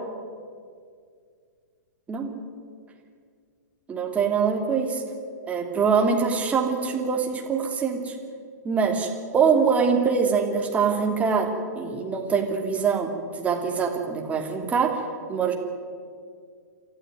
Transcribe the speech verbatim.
Não. Não tem nada a ver com isso. Uh, provavelmente vais fechar muitos negócios concorrentes. Mas ou a empresa ainda está a arrancar e não tem previsão de data exata quando é que vai arrancar, demora